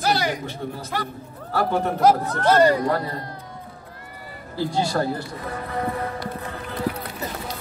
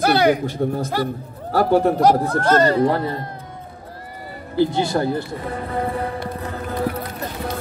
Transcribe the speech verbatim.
w wieku siedemnastym, a potem te tradycje przyjęli ułanie i dzisiaj jeszcze...